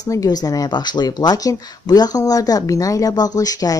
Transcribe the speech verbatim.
gözləməyə başlayıb, lakin bu yaxınlarda bina ilə bağlı şikayət